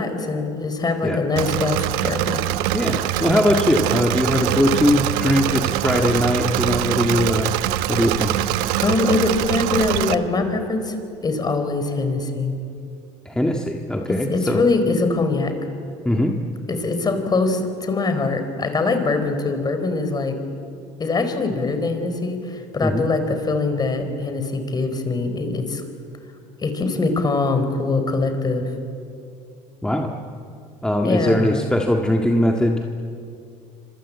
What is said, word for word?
And just have like yeah. a nice glass of beer. Yeah. Well, how about you? Uh, do you have a go-to drink? It's Friday night. You know, what do you, uh, what do you think? Um, it depends. Like my preference is always Hennessy. Hennessy, okay. It's, it's so. really it's a cognac. Mm-hmm. It's it's so close to my heart. Like I like bourbon too. Bourbon is like is actually better than Hennessy, but mm-hmm. I do like the feeling that Hennessy gives me. It, it's it keeps me calm, cool, collective. Wow. Um, yeah. Is there any special drinking method